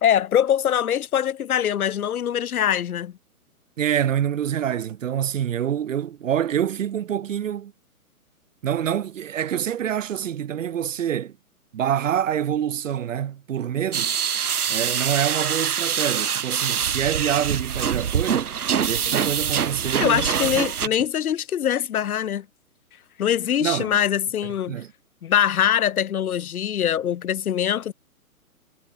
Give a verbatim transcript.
É, proporcionalmente pode equivaler, mas não em números reais, né? É, não em números reais. Então, assim, eu, eu, olho- eu fico um pouquinho. Não, não, é que eu sempre acho assim, que também você barrar a evolução, né, por medo, é, não é uma boa estratégia. Tipo assim, se é viável de fazer a coisa, deixa a coisa Eu acho que acontecer. nem, nem se a gente quisesse barrar, né? Não existe Não, mais, assim, né? barrar a tecnologia, o crescimento